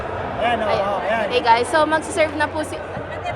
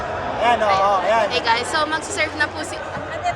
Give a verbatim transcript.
Ayan, oh, ayan. Hey guys, so magsaserve na po si...